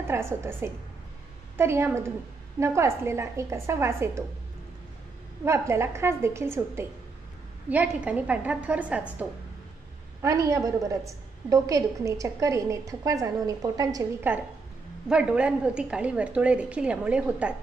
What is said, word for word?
त्रास होत असेल तर यामधून नको असलेला एक असा वास येतो व आपल्याला खाज देखील सुटते। या ठिकाणी पांढरा थर साचतो आणि याबरोबरच डोके दुखणे, चक्कर येणे, थकवा जाणवणे, पोटांचे विकार व डोळ्यांभोवती काळी वर्तुळे देखील यामुळे होतात।